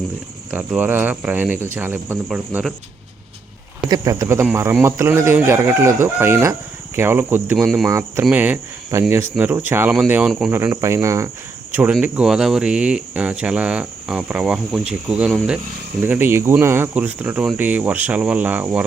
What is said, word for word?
తద్వారా ప్రయాణికులు చాలా ఇబ్బంది పడుతున్నారు. అయితే పెద్ద పెద్ద మరమ్మతులు అనేది ఏం జరగట్లేదు, పైన కేవలం కొద్దిమంది మాత్రమే పనిచేస్తున్నారు. చాలామంది ఏమనుకుంటున్నారంటే పైన చూడండి గోదావరి చాలా ప్రవాహం కొంచెం ఎక్కువగానే ఉంది, ఎందుకంటే ఎగువన కురుస్తున్నటువంటి వర్షాల వల్ల